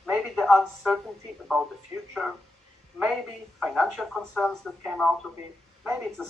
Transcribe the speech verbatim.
maybe the uncertainty about the future, maybe financial concerns that came out of it, maybe it's the